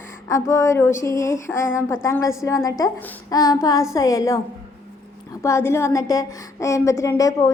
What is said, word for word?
അപ്പോൾ രോഷി പത്താം ക്ലാസ്സിൽ വന്നിട്ട് പാസ്സായല്ലോ. അപ്പോൾ അതിൽ വന്നിട്ട് എൺപത്തിരണ്ട് പോയിൻറ്റ്